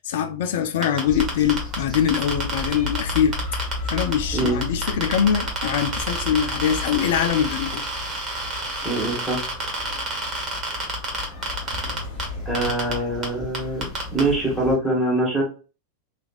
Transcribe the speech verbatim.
ساعات مثلًا أتفرّج على الجزء التاني، بعدين الأول، بعدين الأخير، فأنا مش ما إمم. عنديش فكرة كاملة عن تسلسل الأحداث أو إيه العالم الجديد ده. إمم، إمم، فاهمك. آآ ماشي خلاص أنا أنا شايف